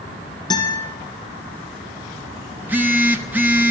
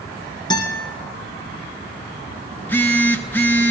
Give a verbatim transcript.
(no speech)